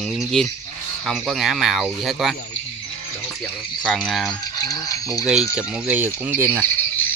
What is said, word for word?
nguyên viên, không có ngã màu gì hết quá. Phần uh, Mugi chụp Mugi rồi cũng viên nè.